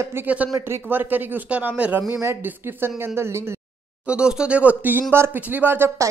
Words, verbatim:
Application में trick work करेगी उसका नाम है रमी मैट, डिस्क्रिप्शन के अंदर लिंक। तो दोस्तों देखो तीन बार, पिछली बार जब